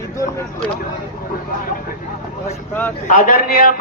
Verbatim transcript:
आदरणीय